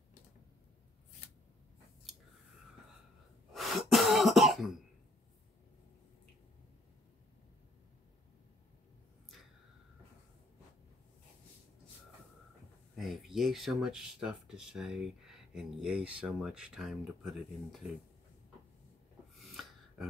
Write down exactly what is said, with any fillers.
I have yay so much stuff to say, and yay so much time to put it into. Uh,